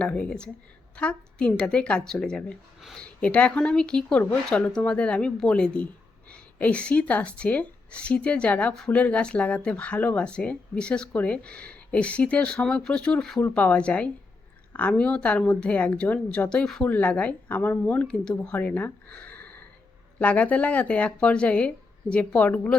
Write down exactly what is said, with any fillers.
হয়ে গেছে, থাক তিনটাতেই কাজ চলে যাবে। এটা এখন আমি কি করব চলো তোমাদের আমি বলে দিই। এই শীত আসছে, শীতে যারা ফুলের গাছ লাগাতে ভালোবাসে, বিশেষ করে এই শীতের সময় প্রচুর ফুল পাওয়া যায়, আমিও তার মধ্যে একজন। যতই ফুল লাগাই আমার মন কিন্তু ভরে না। লাগাতে লাগাতে এক পর্যায়ে যে পটগুলো